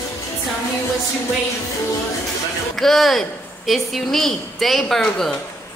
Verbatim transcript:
Tell me what you waiting for. Good. It's unique. Day burger.